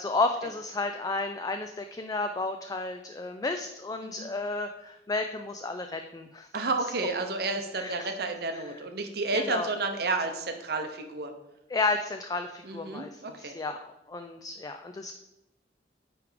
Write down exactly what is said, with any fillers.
So oft ist es halt ein eines der Kinder baut halt, äh, Mist und, Mhm. äh, Malcolm muss alle retten. Ah, okay, So. also er ist dann der Retter in der Not und nicht die Eltern, Genau. sondern er als zentrale Figur. Er als zentrale Figur Mhm, meistens, okay. ja. Und ja, und das